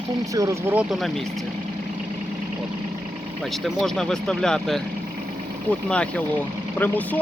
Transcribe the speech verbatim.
функцію розвороту на місці. От. Бачите, можна виставляти кут нахилу примусово.